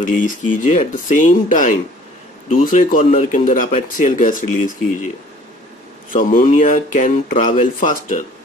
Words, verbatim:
Release कीजिए। At the same time दूसरे corner के अंदर आप H C L gas release कीजिए, सो अमोनिया कैन ट्रैवल फास्टर।